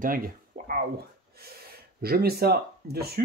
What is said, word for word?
Dingue. Waouh. Je mets ça dessus.